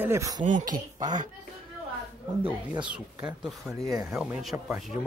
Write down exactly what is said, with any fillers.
Ela é funk, pá. Quando eu vi a sucata, eu falei, é, realmente a partir de uma